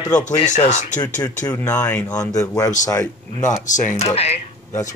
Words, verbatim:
Capitol Police says two two two nine on the website, not saying that. Okay.